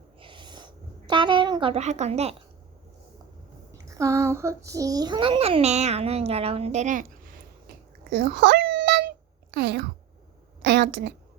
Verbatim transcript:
다른 거를 할 건데, 그거 혹시 흔한 남매 아는 여러분들은 그 혼란 아니요 아니 어쩌네